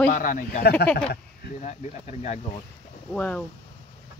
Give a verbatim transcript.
Para na gagrot. Di na di na kering gagrot. Wow.